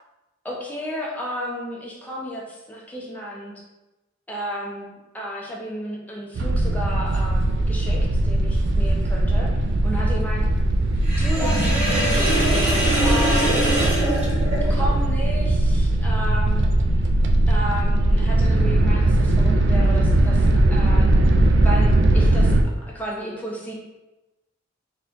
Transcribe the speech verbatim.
Okay, ähm, ich komme jetzt nach Griechenland. Ähm, äh, ich habe ihm einen Flug sogar ähm, geschickt, den ich nehmen könnte. Und hat ihm gemeint, tu das nicht, ähm, komm nicht. Ähm, ähm, hätte irgendwie gemeint, dass das verrückt wäre, dass, dass, äh, weil ich das quasi impulsiv